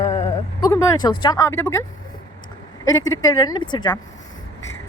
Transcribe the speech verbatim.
Bugün böyle çalışacağım. Aa bir de bugün elektrik devlerini bitireceğim.